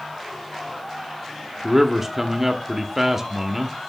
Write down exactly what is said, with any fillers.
The river's coming up pretty fast, Mona.